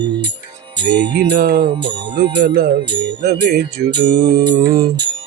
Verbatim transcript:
వేయి నామాలు గల వేద వేద్యుడు.